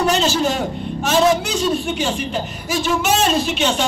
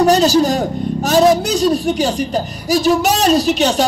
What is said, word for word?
Umeenda shule Alhamisi ni siku ya sita, Ijumaa ni siku ya saba.